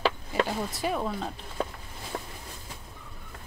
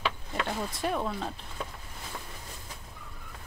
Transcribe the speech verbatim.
এটা হচ্ছে ওড়নাটা।